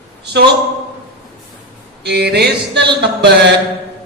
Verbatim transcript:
So a rational number